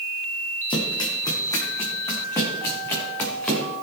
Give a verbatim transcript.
(no speech)